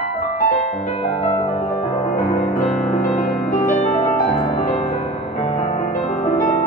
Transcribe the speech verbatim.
(no speech)